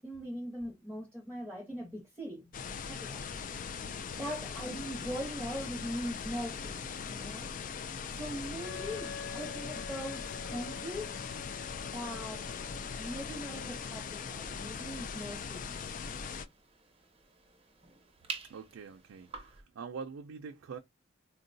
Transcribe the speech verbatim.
been living the most of my life in a big city. But I've been growing up living in small cities. You know? So maybe I think of those countries that maybe not in the capital, maybe in small cities. Okay, okay. And what will be the cut